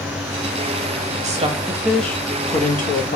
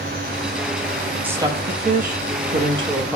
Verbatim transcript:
Stuff the fish, put into a